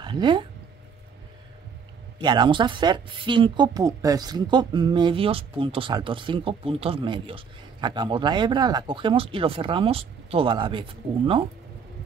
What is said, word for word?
¿Vale? Y ahora vamos a hacer cinco, eh, cinco medios puntos altos, cinco puntos medios. Sacamos la hebra, la cogemos y lo cerramos todo a la vez. Uno,